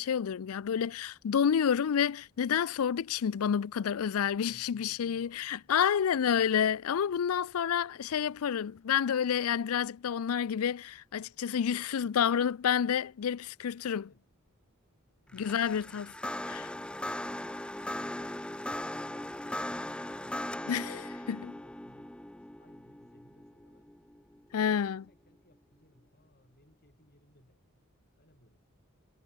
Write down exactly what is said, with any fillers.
şey oluyorum ya, böyle donuyorum ve neden sorduk şimdi bana bu kadar özel bir, bir şeyi. Aynen öyle, ama bundan sonra şey yaparım ben de öyle, yani birazcık da onlar gibi açıkçası yüzsüz davranıp ben de gelip püskürtürüm. Güzel bir tavsiye. Ha.